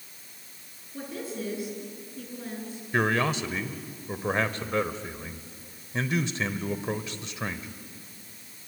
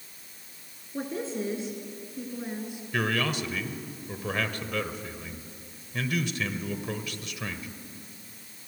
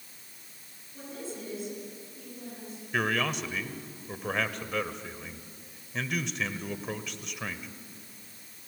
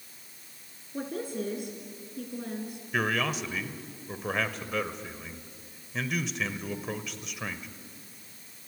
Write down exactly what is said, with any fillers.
What this is, people asked. Curiosity, or perhaps a better feeling, induced him to approach the stranger.